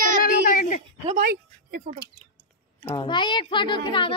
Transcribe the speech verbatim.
Hello भाई एक photo भाई एक फोटो गिरा दो।